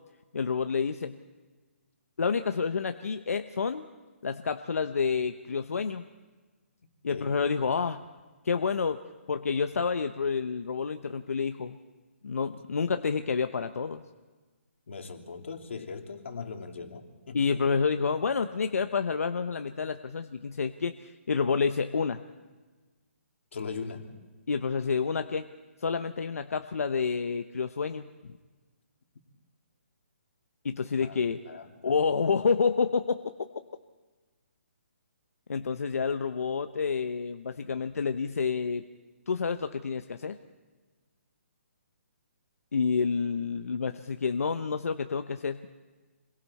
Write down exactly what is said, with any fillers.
Y el robot le dice, la única solución aquí es, son las cápsulas de criosueño. Y el profesor dijo, ah, qué bueno, porque yo estaba y el, el robot lo interrumpió y le dijo, no, nunca te dije que había para todos. Es un punto, sí, cierto, jamás lo mencionó. Y el profesor dijo, bueno, tiene que haber para salvar más a la mitad de las personas y quién sabe qué. Y el robot le dice, una. Solo hay una. Y el profesor dice, ¿una qué? Solamente hay una cápsula de criosueño. Y tú así de que, oh. Entonces ya el robot eh, básicamente le dice, tú sabes lo que tienes que hacer. Y el, el maestro dice que no, no sé lo que tengo que hacer.